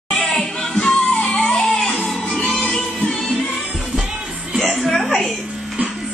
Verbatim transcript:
That's right.